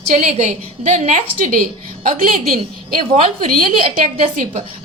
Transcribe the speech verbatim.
चले गए। The next day, अगले दिन, ए wolf really attack the ship,